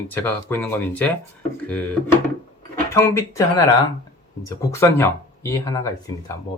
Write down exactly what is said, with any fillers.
제가 갖고 있는 건 이제 그 평비트 하나랑 이제 곡선형이 하나가 있습니다. 뭐